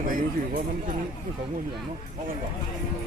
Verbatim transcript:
ไม่รู้สิว่ามันเป็นของงูเหลือมเนาะเพราะมันบอก